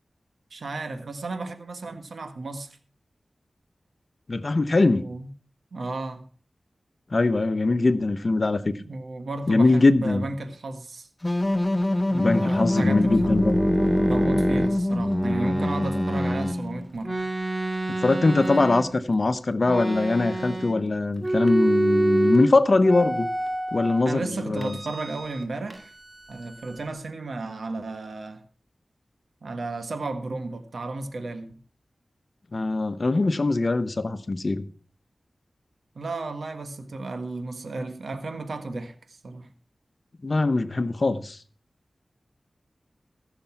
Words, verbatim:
مش عارف، بس انا بحب مثلا صنع في مصر. ده بتاع احمد حلمي. و... اه. ايوه ايوه، جميل جدا الفيلم ده على فكره. وبرضه جميل بحب جدا. بنك الحظ. بنك من الحظ الحاجات جميل اللي جدا برضه. بموت فيها الصراحة، يعني ممكن أقعد أتفرج عليها سبعمية مرة. اتفرجت انت طبعا على عسكر في المعسكر بقى، ولا يانا يا خالتي، ولا الكلام من الفتره دي برضه، ولا أنا الناظر؟ لسه كنت بتفرج أول امبارح آه، في روتانا سينما على على سبع برومبا بتاع رامز جلال. آه، انا ما بحبش رامز جلال بصراحه في تمثيله. لا والله، بس بتبقى المس... الأفلام بتاعته ضحك الصراحة. لا انا مش بحبه خالص.